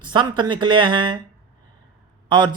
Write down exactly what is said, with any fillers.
संत निकले हैं और